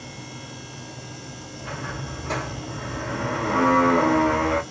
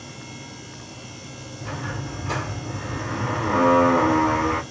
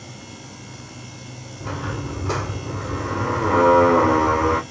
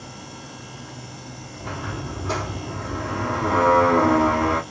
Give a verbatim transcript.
(no speech)